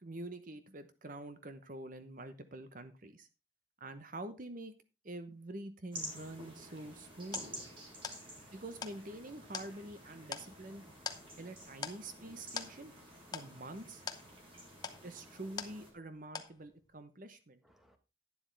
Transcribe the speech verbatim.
communicate with ground control in multiple countries, and how they make everything run so smoothly. Because maintaining harmony and discipline in a tiny space station for months is truly a remarkable accomplishment.